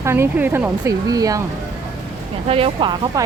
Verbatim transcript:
ทางนี้คือถนนสีเวียงเนี่ยถ้าเลี้ยวขวาเข้าไป